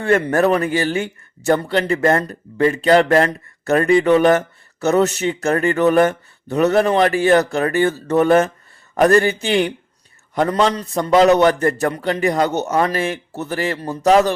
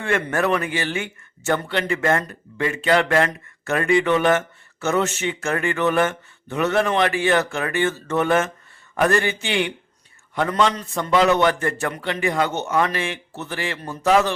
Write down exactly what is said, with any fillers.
ಮೆರವಣಿಗೆಯಲ್ಲಿ Jamkhandi band, ಬೆಡ್ಕ್ಯಾಳ್ band, ಕರಡಿ ಡೋಲ, ಕರೋಶಿ ಕರಡಿ ಡೋಲ, ಧುಳಗನವಾಡಿಯ ಕರಡಿ ಡೋಲ, ಅದೇ ರೀತಿ ಹನುಮಾನ್ ಸಂಬಾಳ ವಾದ್ಯ, ಜಮಖಂಡಿ ಹಾಗೂ ಆನೆ, ಕುದುರೆ ಮುಂತಾದ